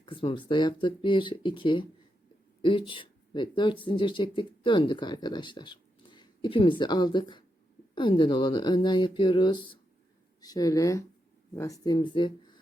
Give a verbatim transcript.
kısmımızı da yaptık. bir iki üç ve dört zincir çektik, döndük arkadaşlar. İpimizi aldık, önden olanı önden yapıyoruz. Şöyle lastiğimizi